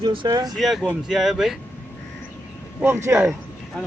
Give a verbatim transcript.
જો છે સિયા ગોમ સિયા ભાઈ કોમ છે